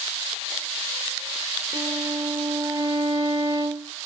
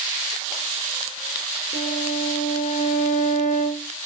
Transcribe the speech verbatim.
(no speech)